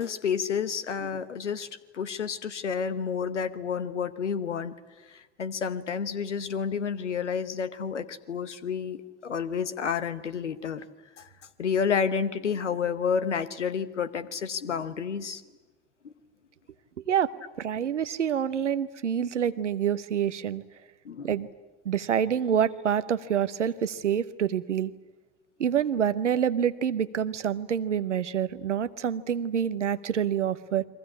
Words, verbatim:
spaces uh, just push us to share more that one what we want, and sometimes we just don't even realize that how exposed we always are until later. Real identity, however, naturally protects its boundaries. Yeah, privacy online feels like negotiation, like deciding what part of yourself is safe to reveal. Even vulnerability becomes something we measure, not something we naturally offer.